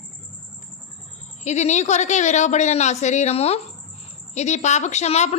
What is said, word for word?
ఇది నీ కొరకే విరవబడిన నా శరీరము, ఇది పాప క్షమాపణ